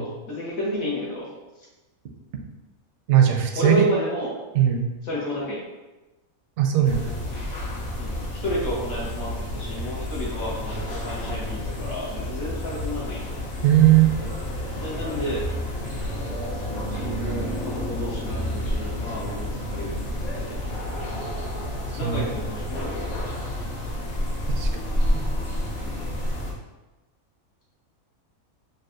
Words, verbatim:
まあじゃあ普通に、俺は今でも、うん。それともだけ。あ、そうなんだ。一人とはこの間泊まってたし、もう一人とはこの間会社に行ったから、全然二人とも仲いい。うん。で、なんで、どうしようかなっていうのは、仲いいと思う。